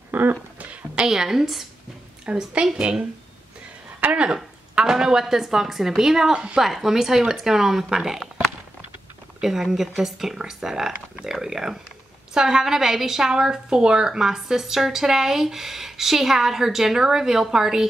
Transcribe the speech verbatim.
And I was thinking, I don't know. I don't know what this vlog's gonna be about, but let me tell you what's going on with my day. If I can get this camera set up. There we go. So I'm having a baby shower for my sister today. She had her gender reveal party